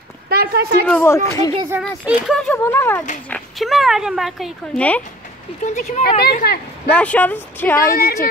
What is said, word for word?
Berkay sen orada gezemezsin. İlk önce bana ver diyeceğim. Kime vereceğim Berkay ilk önce? Ne? İlk önce kime vereceğim? Ben şu an şahidi çekeceğim.